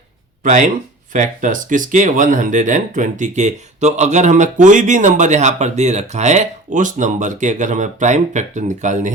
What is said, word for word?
Prime factors किसके, one hundred twenty के। तो अगर हमें कोई भी नंबर यहाँ पर दे रखा है, उस नंबर के अगर हमें प्राइम फैक्टर निकालने